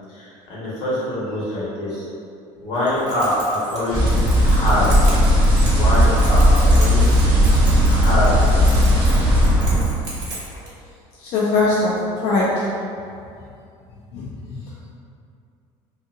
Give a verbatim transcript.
And the first one goes like this: why are apologies hard? Why are apologies hard? So first off, pride.